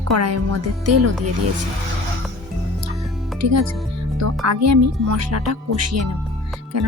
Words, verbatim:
কড়াইয়ের মধ্যে তেলও দিয়ে দিয়েছি। ঠিক আছে, তো আগে আমি মশলাটা কষিয়ে নেব, কেন